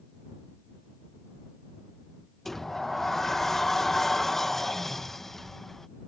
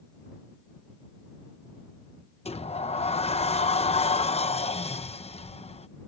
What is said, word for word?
(no speech)